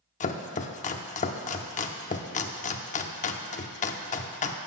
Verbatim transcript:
(no speech)